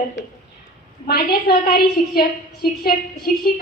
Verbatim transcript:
माझे सहकारी शिक्षक शिक्षक शिक्षिका